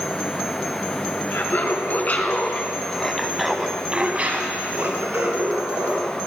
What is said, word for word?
(no speech)